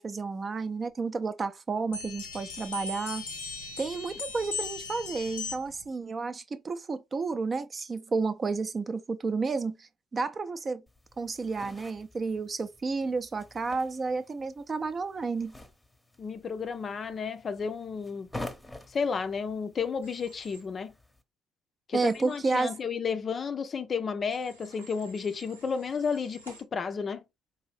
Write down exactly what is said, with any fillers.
fazer online, né, tem muita plataforma que a gente pode trabalhar, tem muita coisa pra gente fazer. Então, assim, eu acho que para o futuro, né, que se for uma coisa, assim, para o futuro mesmo, dá pra você conciliar, né, entre o seu filho, a sua casa e até mesmo o trabalho online. Me programar, né, fazer um, sei lá, né, um ter um objetivo, né. Porque É, também não porque as adianta eu ir levando sem ter uma meta, sem ter um objetivo, pelo menos ali de curto prazo, né.